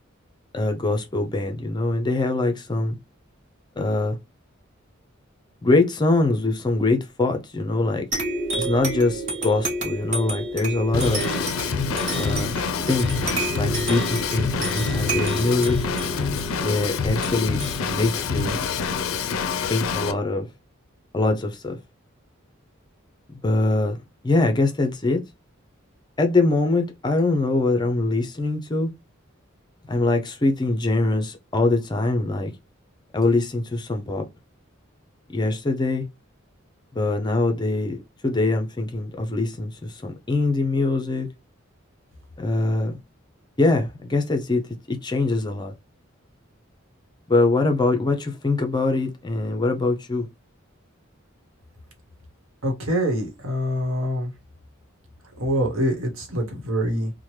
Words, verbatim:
uh, gospel band, you know, and they have like some uh, great songs with some great thoughts, you know, like it's not just gospel, you know, like there's a lot of uh, thinking, like deep thinking inside their music that actually makes you think a lot of a lots of stuff. But yeah, I guess that's it. At the moment, I don't know what I'm listening to. I'm like switching genres all the time. Like I was listening to some pop yesterday, but nowadays today I'm thinking of listening to some indie music. Uh, yeah, I guess that's it. It, it changes a lot. But what about what you think about it, and what about you? Okay. Um, well, it, it's like a very